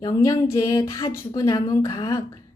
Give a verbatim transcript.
영양제 다 주고 남은 각